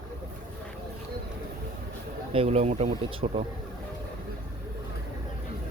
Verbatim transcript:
এগুলো মোটামুটি ছোট।